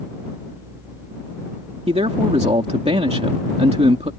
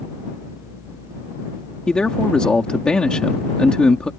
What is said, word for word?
He therefore resolved to banish him and to impose